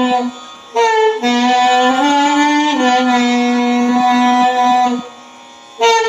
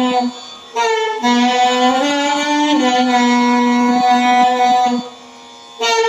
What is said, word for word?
(no speech)